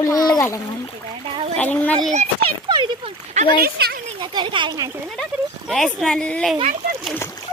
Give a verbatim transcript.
full കലങ്ങും കലങ്ങി നല്ല നല്ല